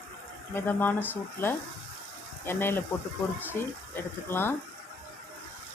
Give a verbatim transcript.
மிதமான சூட்டில் எண்ணெயில் போட்டு பொரித்து எடுத்துக்கலாம்.